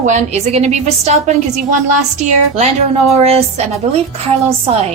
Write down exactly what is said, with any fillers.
When is it going to be Verstappen because he won last year? Lando Norris, and I believe Carlos Sainz.